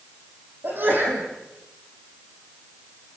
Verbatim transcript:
(no speech)